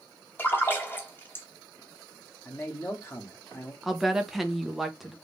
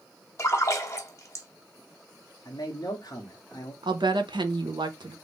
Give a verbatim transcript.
I made no comment. I I'll bet a penny you liked it